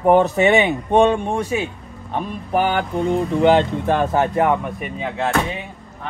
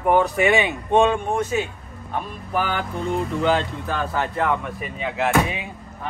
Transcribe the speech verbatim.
Korsering full musik empat puluh dua juta saja, mesinnya garing.